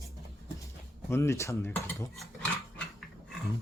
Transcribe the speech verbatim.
언니 찾네 그래도. 응?